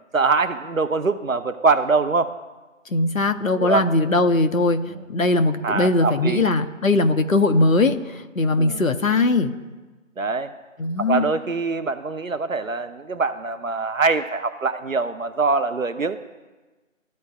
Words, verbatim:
Sợ hãi thì cũng đâu có giúp mà vượt qua được đâu, đúng không? Chính xác, đâu có Đúng làm gì được không? đâu thì thôi. Đây là một c À, bây giờ phải học nghĩ đi. là đây là một cái cơ hội mới để mà mình Ừm. sửa sai. Đấy, hoặc là đôi Đó. khi bạn có nghĩ là có thể là những cái bạn nào mà hay phải học lại nhiều mà do là lười biếng